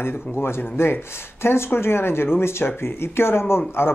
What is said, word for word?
많이들 궁금하시는데 텐 스쿨 중에 하나 이제 루미스 제이알피 입결을 한번 알아볼게요.